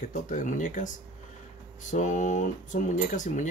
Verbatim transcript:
paquetote de muñecas. Son, son muñecas y muñecas.